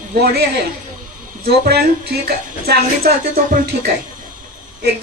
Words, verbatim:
Body आहे जोपर्यंत ठीक चांगली चालते तोपर्यंत ठीक आहे.